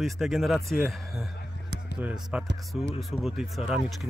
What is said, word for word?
Isté generácie, to je Spartak Subotica, Raničky.